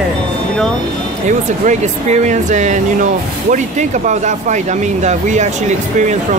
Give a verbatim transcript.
You know, it was a great experience. And you know, what do you think about that fight? I mean, that we actually experienced from